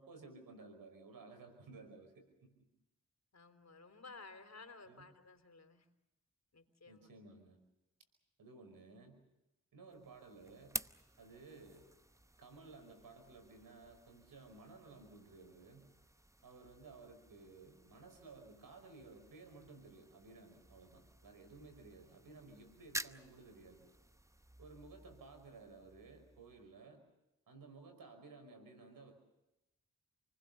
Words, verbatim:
Propose எப்படி பண்றாரு பாருங்க, எவ்வளவு அழகா பண்றாரு அவரு. ஆமா, ரொம்ப அழகான ஒரு பாட்டு தான் சொல்லுவேன். நிச்சயமா நிச்சயமா அது ஒண்ணு. இன்னொரு பாடல் அது கமல் அந்த படத்துல எப்படின்னா கொஞ்சம் மனநலம் போட்டுருக்காரு. அவர் வந்து அவருக்கு மனசுல அவர் காதலியோட பேர் மட்டும் தெரியும், அபிராமி, அவ்வளவுதான், வேற எதுவுமே தெரியாது. அபிராமி எப்படி இருக்காங்கன்னு கூட தெரியாது. ஒரு முகத்தை பாக்குறாரு அவரு கோயில்ல, அந்த முகத்தை அபிராமி அப்படின்னு வந்து அவர்